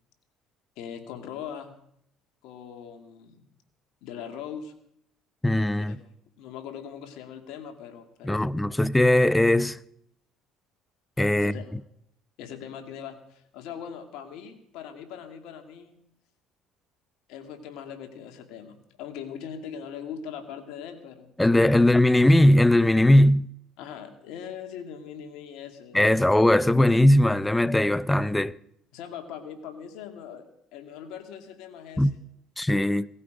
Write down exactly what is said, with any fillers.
que es con Roa, con De La Rose. Mm, eh, no me acuerdo cómo que se llama el tema, pero, no, pero no sé si es... ese, eh, te- ese tema tiene... ba- O sea, bueno, para mí, para mí, para mí, para mí, él fue el que más le metió a ese tema. Aunque hay mucha gente que no le gusta la parte de él, pero el, de, el del Mini-Me, el del Mini-Me. ajá, eh, sí, de mini me ese. Esa, oh, esa es buenísima, él le mete ahí bastante. O sea, para mí, para mí ese es el mejor, el mejor verso de ese tema es ese. Sí.